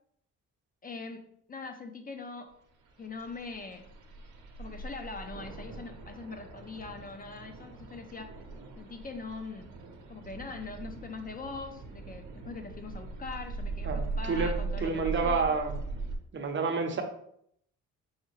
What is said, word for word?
Eh, nada, sentí que no, que no me, como que yo le hablaba, ¿no? A ella, y ella no- a veces me respondía, no, nada de eso, entonces yo le decía, sentí que no, mm, como que nada, no, no supe más de vos, de que después que te fuimos a buscar, yo me quedé Ah, tú le, preocupada con todo tú lo le que pasó. mandabas le mandabas mensajes